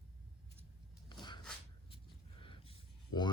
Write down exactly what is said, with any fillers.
One.